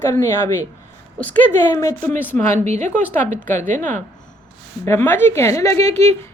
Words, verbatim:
करने आवे, उसके देह में तुम इस महान वीर्य को स्थापित कर देना। ब्रह्मा जी कहने लगे कि